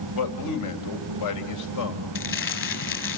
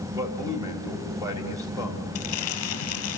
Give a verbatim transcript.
but Blue Mantle biting his thumb.